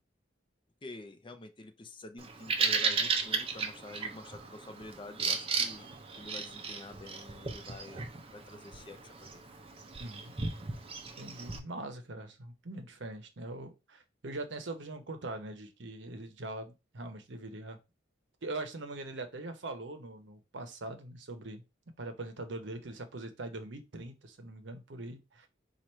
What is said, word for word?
Porque realmente ele precisa de um time para jogar junto com ele, para mostrar ele mostrar responsabilidade. Eu acho que ele vai desempenhar bem, ele vai, vai trazer esse extra também. Entendi. Massa, cara, essa é uma opinião diferente, né? Eu, eu já tenho essa opinião contrária, né? De que ele já realmente deveria. Eu acho que, se não me engano, ele até já falou no, no passado, né, sobre a parte aposentador dele, que ele se aposentar em dois mil e trinta, se não me engano, por aí.